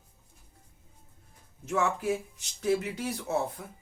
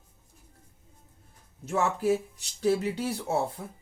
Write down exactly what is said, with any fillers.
जो आपके stabilities of